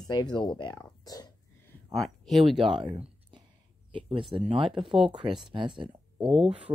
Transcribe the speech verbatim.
Save's all about. Alright, here we go. It was the night before Christmas, and all through